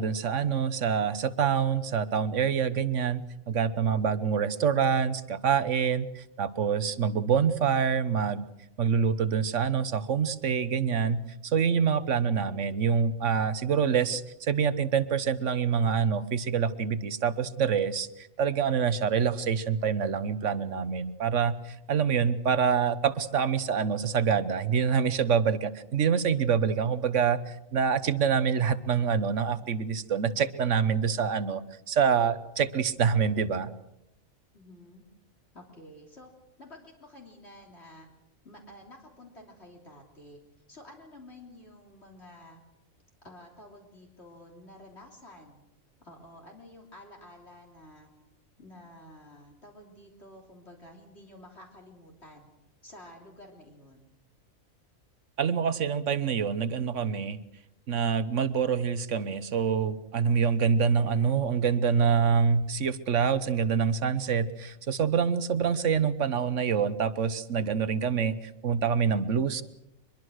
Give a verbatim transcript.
Dun sa ano, sa sa town, sa town area ganyan, maghanap ng mga bagong restaurants, kakain, tapos magbo-bonfire, mag magluluto dun sa ano, sa homestay ganyan. So yun yung mga plano namin, yung, ah, siguro less sabihin natin ten percent lang yung mga ano, physical activities tapos the rest talagang ano na siya, relaxation time na lang yung plano namin. Para alam mo yun, para tapos na kami sa ano, sa sagada, hindi na namin siya babalikan. Hindi naman sa hindi babalikan, kumbaga na-achieve na namin lahat ng ano, ng activities dun, na-check na namin dun sa ano, sa checklist namin, 'di ba? Mhm. Okay. So, nabanggit mo kanina na ma ah, nakapunta na kayo dati. So, ano naman yung mga, ah, tawag dito, naranasan? Oo, ano yung ala-ala na na tawag dito, kumbaga hindi niyo makakalimutan sa lugar na iyon? Alam mo kasi nung time na yun nag-ano kami, nag Marlboro Hills kami. So, alam mo yung ang ganda ng ano, ang ganda ng sea of clouds, ang ganda ng sunset. So, sobrang sobrang saya nung panahon na yon. Tapos nag-ano rin kami, pumunta kami ng Blue